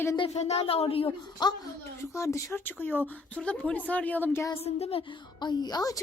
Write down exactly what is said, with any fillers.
Elinde fenerle arıyor. Ah, çocuklar dışarı çıkıyor. Sonra da polisi arayalım gelsin değil mi? Ay, ah,